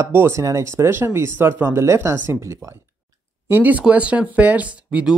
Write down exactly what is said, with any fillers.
both in an expression, we start from the left and simplify. In this question, first we do